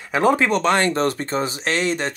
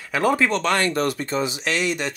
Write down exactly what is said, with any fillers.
And a lot of people are buying those because A, they're